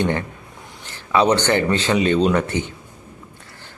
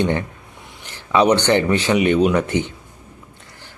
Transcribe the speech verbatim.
આ વર્ષે એડમિશન લેવું નથી.